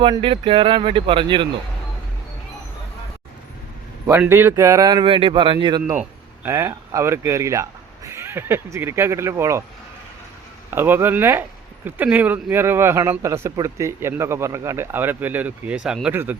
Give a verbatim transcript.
വണ്ടിയിൽ കയറാൻ വേണ്ടി പറഞ്ഞിരുന്നു വണ്ടിയിൽ കയറാൻ വേണ്ടി പറഞ്ഞിരുന്നു ഏ അവർ കയറിയില്ല. ചിരിക്കാൻ കിട്ടില്ല പോളോ. അതുപോലെ തന്നെ കൃത്യനിർവഹണം തടസ്സപ്പെടുത്തി എന്നൊക്കെ പറഞ്ഞുകൊണ്ട് അവരെ പേരിൽ ഒരു കേസ് അങ്ങോട്ട് എടുത്തു.